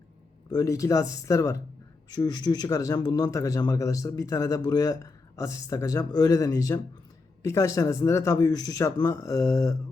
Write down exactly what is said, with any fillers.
Böyle ikili asistler var. Şu üçlüyü çıkaracağım. Bundan takacağım arkadaşlar. Bir tane de buraya asist takacağım. Öyle deneyeceğim. Birkaç tanesinde de tabii üçlü çarpma e,